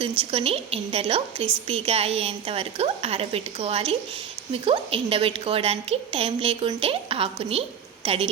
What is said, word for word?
ఉంచుకొని ఎండలో క్రిస్పీగా అయ్యేంత వరకు ఆరబెట్టుకోవాలి. మీకు ఎండబెట్టుకోవడానికి టైం లేకుంటే ఆకుని తడి